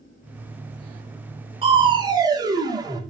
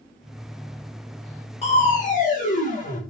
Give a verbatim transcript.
(no speech)